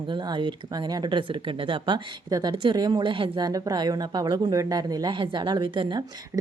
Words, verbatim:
ആയിരിക്കും അങ്ങനെയാണ് ഡ്രസ്സ് എടുക്കേണ്ടത്. അപ്പോൾ ഇത്താത്താടെ ചെറിയ മോള് ഹെസാൻ്റെ പ്രായമാണ്. അപ്പോൾ അവളെ കൊണ്ടുപോയിട്ടുണ്ടായിരുന്നില്ല. ഹെസാടെ അളവിൽ തന്നെ